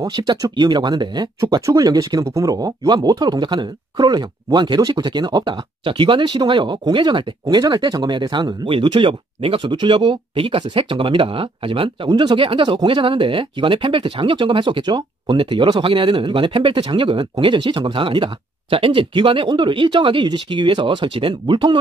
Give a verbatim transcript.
십자축 이음이라고 하는데 축과 축을 연결시키는 부품으로 유압 모터로 동작하는 크롤러형 무한 궤도식 굴착기에는 없다. 자, 기관을 시동하여 공회전할 때 공회전할 때 점검해야 될 사항은 오일 누출 여부, 냉각수 누출 여부, 배기가스 색 점검합니다. 하지만 자, 운전석에 앉아서 공회전하는데 기관의 펜벨트 장력 점검할 수 없겠죠? 본네트 열어서 확인해야 되는 기관의 펜벨트 장력은 공회전 시 점검사항 아니다. 자, 엔진, 기관의 온도를 일정하게 유지시키기 위해서 설치된 물통